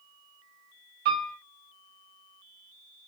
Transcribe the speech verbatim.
(no speech)